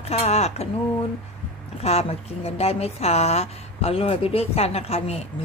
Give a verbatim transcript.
ค่ะขนุนค่ะมากินกันได้ไหมคะอร่อยไปด้วยกันนะคะนี่